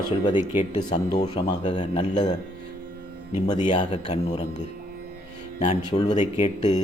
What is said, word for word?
சொல்வதை கேட்டு சந்தோஷமாக நல்ல நிம்மதியாக கண்ணுறங்கு. நான் சொல்வதை கேட்டு